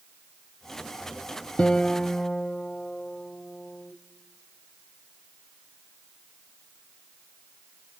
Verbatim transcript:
(no speech)